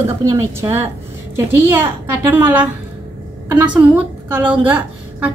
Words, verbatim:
nggak punya meja, jadi ya kadang malah kena semut, kalau enggak